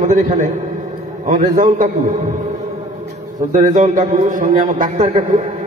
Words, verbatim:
আমাদের এখানে আমার রেজাউল কাকু, রেজাউল কাকুর সঙ্গে আমার ডাক্তার কাকু